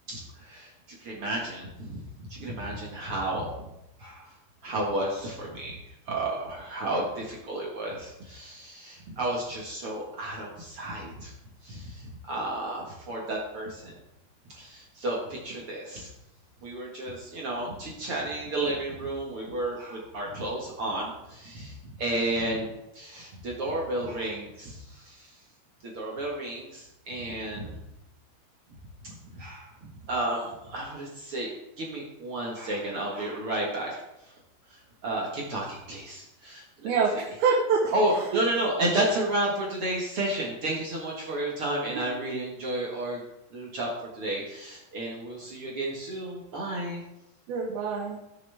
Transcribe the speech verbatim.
You can imagine. You can imagine how how it was for me. Uh, how difficult it was. I was just so out of sight uh, for that person. So picture this. We were just, you know, chit-chatting in the living room. We were with our clothes on. And the doorbell rings. The doorbell rings. And um, I would say, give me one second. I'll be right back. Uh, keep talking, please. Let me Yeah. see. Oh, no, no, no. And that's a wrap for today's session. Thank you so much for your time. And I really enjoy our little chat for today. And we'll see you again soon. Bye. Goodbye.